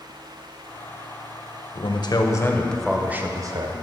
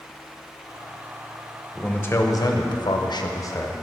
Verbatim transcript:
When the tale was ended, the father shook his head.